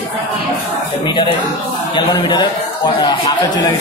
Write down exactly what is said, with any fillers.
মিটারে ক্যালকুলেটারে হাফে চলে